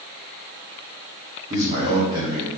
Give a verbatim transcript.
He's my own enemy.